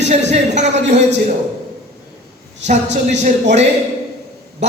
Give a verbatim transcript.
সে ভাগাভাগি হয়েছিল। সাতচল্লিশের পরে